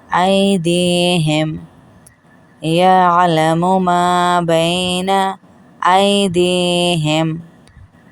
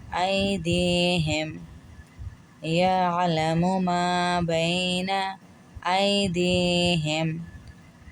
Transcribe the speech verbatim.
أيديهم يعلم ما بين أيديهم